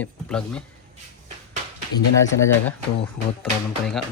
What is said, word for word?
Plug में engine oil चला जाएगा तो बहुत प्रॉब्लम करेगा।